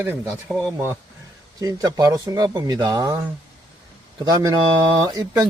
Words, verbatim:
됩니다. 잡아가면 진짜 바로 숨가쁩니다. 그 다음에는 입변